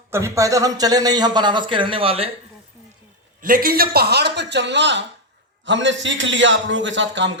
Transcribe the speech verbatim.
कभी पैदल हम चले नहीं, हम बनारस के रहने वाले, लेकिन जब पहाड़ पर चलना हमने सीख लिया आप लोगों के साथ काम